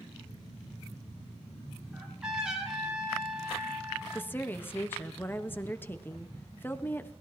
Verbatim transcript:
The serious nature of what I was undertaking filled me at